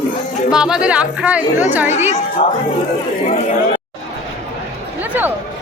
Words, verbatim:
বাবাদের আখড়া এগুলো চারিদিক বুঝেছো।